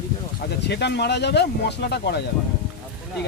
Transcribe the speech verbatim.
আচ্ছা ছেটান মারা যাবে, মশলাটা করা যাবে।